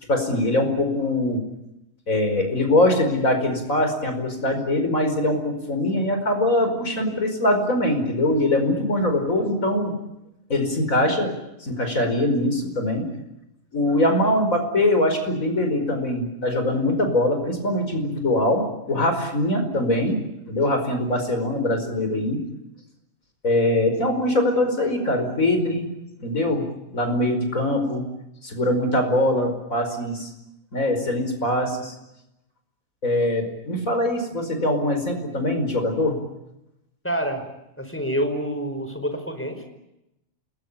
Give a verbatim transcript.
tipo assim, ele é um pouco... É, ele gosta de dar aquele espaço, tem a velocidade dele, mas ele é um pouco fominha e acaba puxando para esse lado também, entendeu? E ele é muito bom jogador, então ele se encaixa, se encaixaria nisso também. O Yamal, o Mbappé, eu acho que o Dembélé também está jogando muita bola, principalmente individual. O Rafinha também, entendeu? O Rafinha do Barcelona, brasileiro aí. É, tem alguns jogadores aí, cara. O Pedri, entendeu? Lá no meio de campo, segura muita bola, passes... Né, excelentes passes. É, me fala aí se você tem algum exemplo também de jogador. Cara, assim, eu sou botafoguense,